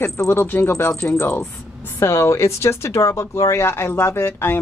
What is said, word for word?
at the little jingle bell jingles. So it's just adorable, Gloria. I love it. I am